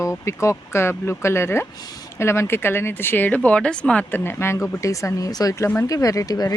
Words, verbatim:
Peacock blue colour ఇలా మనకి colour అయితే షేడ్ బార్డర్స్ మారుతున్నాయి మ్యాంగో బుటీస్ అని. సో ఇట్లా మనకి వెరైటీ వెరైటీ